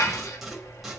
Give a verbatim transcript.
(no speech)